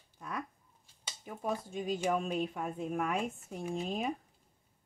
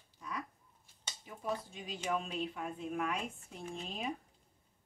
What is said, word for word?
tá? Eu posso dividir ao meio e fazer mais fininha.